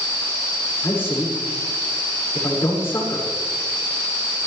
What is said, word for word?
I see if I don't suffer.